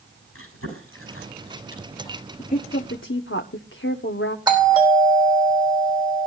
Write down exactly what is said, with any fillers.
He picked up the teapot with careful wrapping.